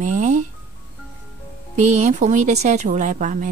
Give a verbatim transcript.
မယ်ပြီးရင်ဖုံးမီတစ်ချက်ထိုးလိုက်ပါမယ်